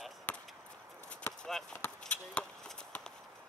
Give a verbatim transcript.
Left. There you go.